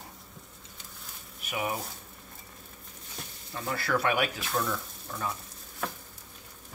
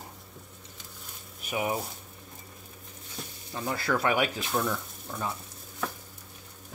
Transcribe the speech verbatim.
So I'm not sure if I like this burner or not.